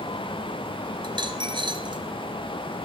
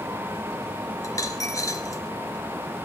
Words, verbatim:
(no speech)